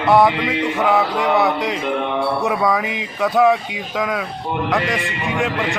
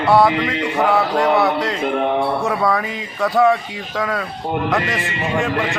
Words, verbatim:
ਆਤਮਿਕ ਖੁਰਾਕ ਦੇ ਵਾਸਤੇ ਗੁਰਬਾਣੀ, ਕਥਾ, ਕੀਰਤਨ ਅਤੇ ਸਿੱਖੀ ਦੇ ਪ੍ਰਚਾਰ